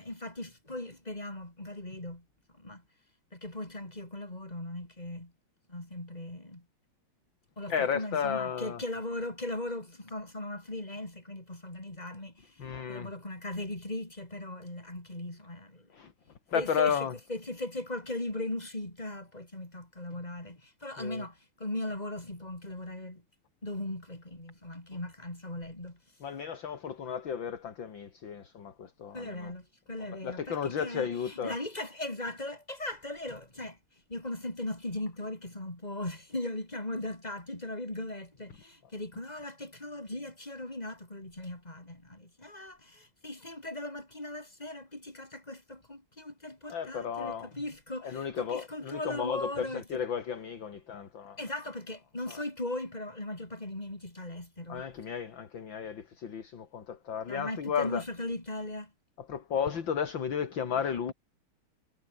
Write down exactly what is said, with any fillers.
Infatti poi speriamo, magari vedo, insomma, perché poi c'è anch'io col lavoro, non è che sono sempre... Ho la eh, fortuna, resta... insomma, che, che lavoro, che lavoro sono, sono una freelance e quindi posso organizzarmi, mm. lavoro con una casa editrice, però il, anche lì, insomma, Beh, se, però... se, se, se c'è qualche libro in uscita, poi se mi tocca lavorare, però sì. almeno col mio lavoro si può anche lavorare dovunque, quindi insomma anche in vacanza volendo. Ma almeno siamo fortunati ad avere tanti amici, insomma questo quello è vero, quello è vero, la tecnologia ci aiuta. La vita, esatto, esatto, è vero, cioè io quando sento i nostri genitori che sono un po', io li chiamo adattati tra virgolette, che dicono ah, la tecnologia ci ha rovinato, quello dice mio padre, no? Dice ah, sei sempre dalla mattina alla sera appiccicata a questo computer portatile, eh, però capisco. È l'unico lavoro, modo per sentire qualche amico ogni tanto. No? Esatto, perché non so i tuoi, però la maggior parte dei miei amici sta all'estero. Ah, anche i miei, anche i miei è difficilissimo contattarli. Anzi, guarda, a proposito, adesso mi deve chiamare Luca.